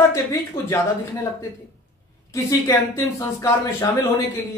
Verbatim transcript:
के बीच कुछ ज्यादा दिखने लगते थे। किसी के अंतिम संस्कार में शामिल होने के लिए